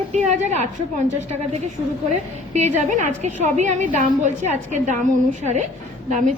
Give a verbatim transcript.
পঁয়ষট্টি হাজার আটশো পঞ্চাশ টাকা থেকে শুরু করে পেয়ে যাবেন। আজকে সবই আমি দাম বলছি আজকের দাম অনুসারে, দামে